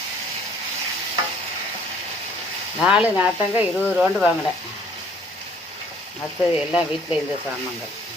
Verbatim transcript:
நாலு நாத்தங்க இருபது ரூபாண்டு வாங்கினேன். மற்றது எல்லாம் வீட்டில் இருந்த சாமான்கள்.